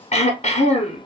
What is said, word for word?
(no speech)